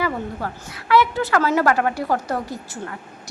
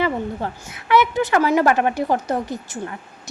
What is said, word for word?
হ্যাঁ বন্ধুগণ, আর একটু সামান্য বাটাবাটি করতেও কিচ্ছু না।